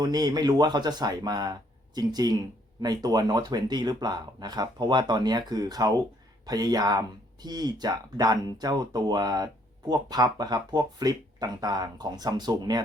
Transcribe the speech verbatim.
นี่ไม่รู้ว่าเขาจะใส่มาจริงๆในตัว โน้ต ยี่สิบ หรือเปล่านะครับเพราะว่าตอนนี้คือเขาพยายามที่จะดันเจ้าตัวพวกพับนะครับพวกฟลิปต่างๆของ Samsung เนี่ย